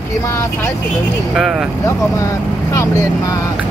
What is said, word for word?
ขี่มาซ้ายสุดเลยพี่แล้วก็มาข้ามเลนมา